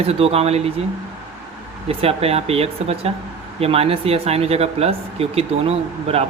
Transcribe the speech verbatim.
से दो काम ले लीजिए। जैसे आपका यहाँ पे एक्स बचा, ये माइनस या साइन हो जाएगा प्लस, क्योंकि दोनों बराबर